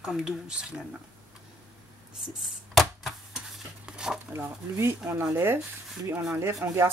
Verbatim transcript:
comme douze finalement. six. Alors, lui, on enlève. Lui, on enlève. On garde